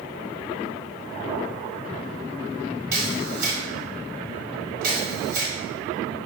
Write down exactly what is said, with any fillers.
(no speech)